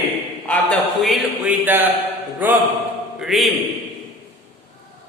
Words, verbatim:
of the wheel with the globe rim.